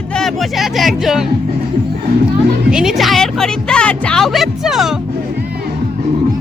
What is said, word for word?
বসে আছে একজন, ইনি চায়ের খরিদ্দার, চাও বেচছো?